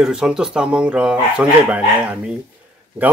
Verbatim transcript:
सन्तोष तामाङ र सञ्जय भाइलाई हामी